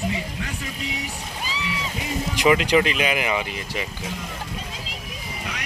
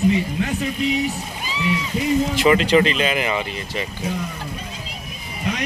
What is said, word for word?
छोटी छोटी लहरें आ रही हैं, चेक कर।